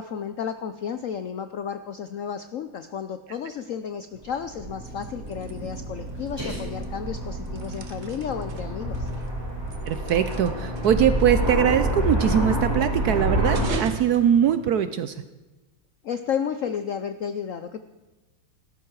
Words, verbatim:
fomenta la confianza y anima a probar cosas nuevas juntas. Cuando todos se sienten escuchados, es más fácil crear ideas colectivas y apoyar cambios positivos en familia o entre amigos. Perfecto. Oye, pues te agradezco muchísimo esta plática. La verdad, ha sido muy provechosa. Estoy muy feliz de haberte ayudado. Que